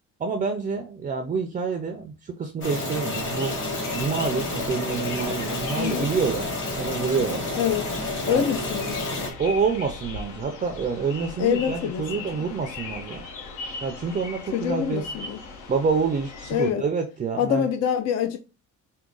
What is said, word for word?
Ama bence ya bu hikayede şu kısmı da ekleyemedim. Bu Cumali, Cumali, Cumali ölüyor yani. Onu vuruyorlar. Evet. Ölmüşsün. O olmasın bence. Hatta yani ölmesi değil, belki çocuğu da vurmasınlar ya. Ya çünkü onlar çok Çocuğu güzel bir vurmasın. baba oğul ilişkisi kurdu. Evet. Evet ya. Adama Yani bir daha bir acı